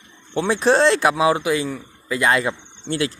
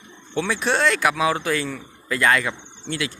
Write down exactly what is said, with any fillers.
ผมไม่เคยกลับมาเอารถตัวเองไปย้ายครับมีแต่